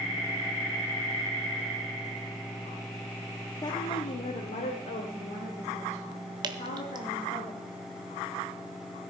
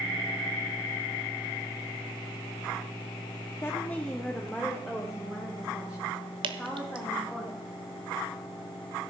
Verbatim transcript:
Suddenly he heard a muttered oath and one of the fish. How was I? Okay.